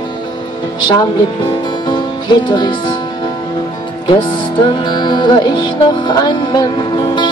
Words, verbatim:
Schamlippen, Klitoris. Gestern war ich noch ein Mensch.